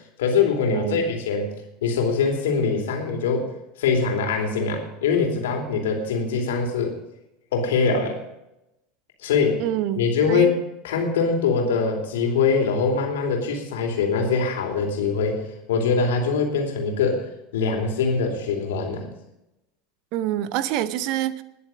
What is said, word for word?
可是如果你有这一笔钱，你首先心理上你就非常的安心啊，因为你知道你的经济上是 OK 了的，所以嗯，你就对，会看更多的机会，然后慢慢的去筛选那些好的机会，我觉得它就会变成一个良性的循环了。嗯，而且就是